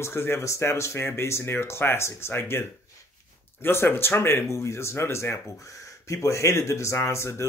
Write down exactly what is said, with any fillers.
because they have established fan base and they're classics. I get it. You also have with Terminator movies. That's another example. People hated the designs of the